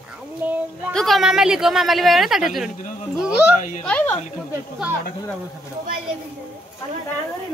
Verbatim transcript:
तू को मामाली को मामाली बेरे ताटे तुरडी गुगु कहबो मोबाइल ले